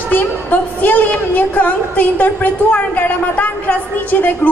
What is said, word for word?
Do të sjellim një këngë të interpretuar nga Ramadan Krasniqi dhe grupi.